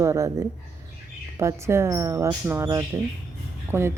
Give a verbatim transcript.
வராது, பச்சை வாசனை வராது. கொஞ்சம்